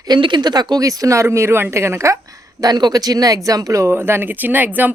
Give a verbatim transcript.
ఎందుకు ఇంత తక్కువగా ఇస్తున్నారు మీరు అంటే కనుక దానికి ఒక చిన్న ఎగ్జాంపుల్ దానికి చిన్న ఎగ్జాంపుల్